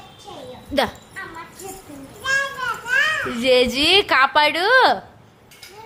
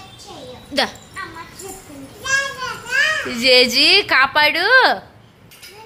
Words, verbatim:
చేజీ కాపాడు.